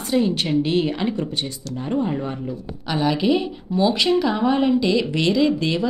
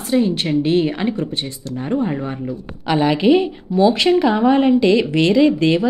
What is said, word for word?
ఆశ్రయించండి అని కృప చేస్తున్నారు ఆళ్వార్లు. అలాగే మోక్షం కావాలంటే వేరే దేవత